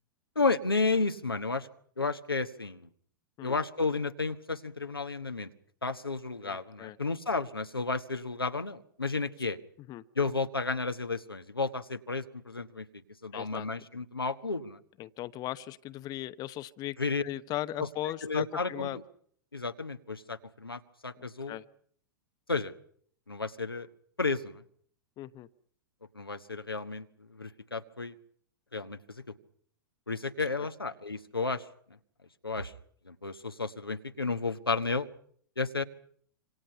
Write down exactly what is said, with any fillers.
Não é nem é isso, mano, eu acho eu acho que é assim, eu Hum, acho que ele ainda tem um processo em tribunal em andamento, que está a ser julgado, não é? ok. Tu não sabes, não é, se ele vai ser julgado ou não. Imagina que é, Uhum. e ele volta a ganhar as eleições e volta a ser preso como presidente do Benfica, isso dá uma Exato. mancha muito má ao clube, não é? Então tu achas que deveria ele só se devia Deveria candidatar só se devia após estar candidatar confirmado? quando exatamente, depois de estar confirmado que já casou, Ok. ou seja, não vai ser, eh, preso, não é? Uhum. Ou que não vai ser realmente verificado que foi realmente fez aquilo. Por isso é que é lá Certo. está, é isso que eu acho, né? É isso que eu acho. Por exemplo, eu sou sócio do Benfica, eu não vou votar nele, e é certo.